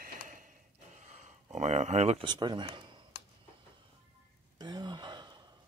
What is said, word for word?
Oh my god, hey look, the Spider-Man.